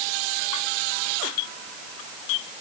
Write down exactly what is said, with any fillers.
(no speech)